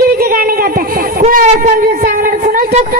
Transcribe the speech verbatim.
जगाने गाता कुणाला समजून सांगणार कुणाच